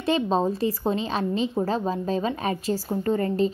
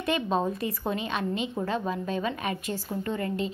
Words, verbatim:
అయితే బౌల్ తీసుకొని అన్నీ కూడా వన్ బై వన్ యాడ్ చేసుకుంటూ రండి.